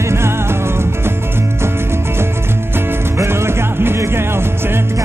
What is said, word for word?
now. Well, I got me a gal, said